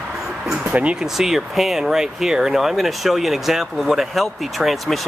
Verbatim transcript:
And you can see your pan right here. Now I'm going to show you an example of what a healthy transmission